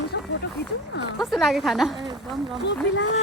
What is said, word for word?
Photo खींचूं ना, उससे आगे खाना।